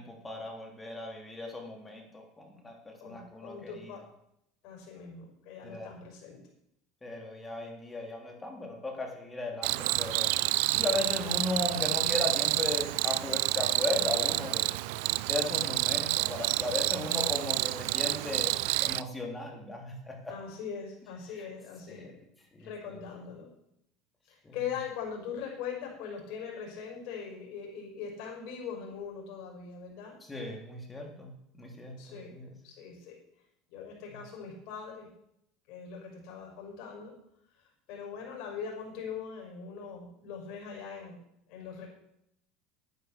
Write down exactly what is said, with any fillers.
para volver a vivir esos momentos con las personas que Con, uno con tu quería. pa, así mismo, que ya no están Ya. presentes. Pero ya hoy en día ya no están, pero toca seguir adelante. Pero sí, a veces uno que no quiera siempre acuer- se acuerda uno de, de esos momentos, ¿verdad? Y a veces uno como que se siente emocional, ¿verdad? Así es, así es, así es, Sí, sí, sí, recordándolo. sí. Quedan, cuando tú recuerdas, pues los tienes presentes y, y- y están vivos en uno todavía, ¿verdad? Sí, muy cierto, muy cierto, así Sí, es. sí, sí. Yo en este caso mis padres, que es lo que te estaba contando, pero bueno, la vida continúa y uno los deja ya en, en los